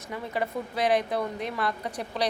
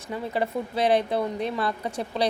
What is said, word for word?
ఇక్కడ foot wear అయితే ఉంది. మా అక్క చెప్పులు